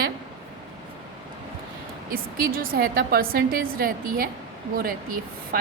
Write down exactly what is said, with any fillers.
इसकी जो सहायता परसेंटेज रहती है वो रहती है फाइव